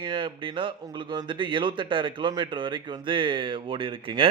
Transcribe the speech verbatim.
அப்படின்னா உங்களுக்கு வந்துட்டு எழுபத்தெட்டாயிரம் கிலோமீட்டர் வரைக்கும் வந்து ஓடி இருக்குங்க.